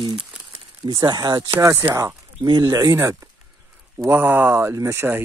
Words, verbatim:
مساحات شاسعة من العنب والمشاهي.